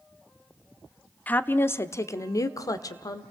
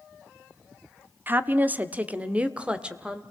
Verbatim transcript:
Happiness had taken a new clutch upon